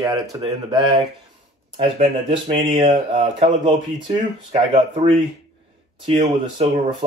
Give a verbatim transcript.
Add it to the in the bag. Has been a Discmania uh, Color Glow P two, Sky Gut three, teal with a silver reflection.